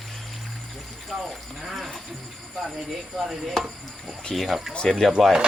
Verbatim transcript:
โอเคครับเสร็จเรียบร้อย